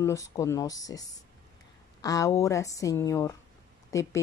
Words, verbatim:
los conoces. Ahora, Señor, te pedimos